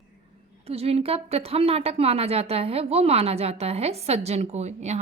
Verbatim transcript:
तो जो इनका प्रथम नाटक माना जाता है वो माना जाता है सज्जन को। यहाँ